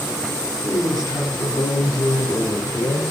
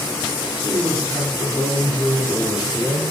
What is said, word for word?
Please have the bone here over here.